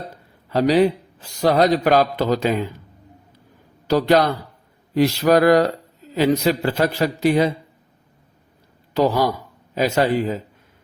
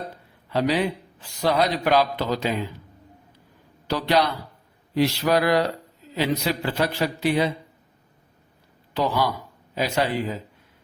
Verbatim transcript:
हमें सहज प्राप्त होते हैं। तो क्या ईश्वर इनसे पृथक शक्ति है? तो हाँ, ऐसा ही है।